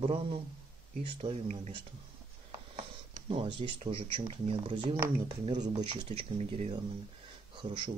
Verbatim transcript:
мембрану и ставим на место. Ну а здесь тоже чем-то неабразивным, например, зубочисточками деревянными. Хорошо